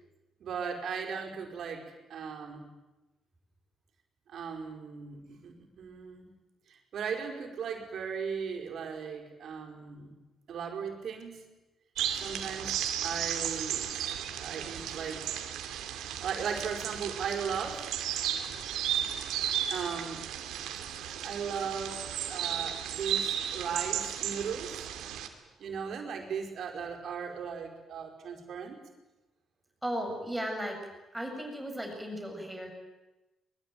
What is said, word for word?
but I don't cook like um um mm, mm, mm. but I don't cook like very like um elaborate things. Sometimes I I eat like like, like for example I love um I love uh, these rice noodles. You know them like these uh, that are like uh, transparent. Oh, yeah, like I think it was like angel hair.